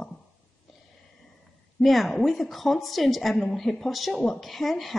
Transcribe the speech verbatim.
Now, with a constant abnormal head posture, what can happen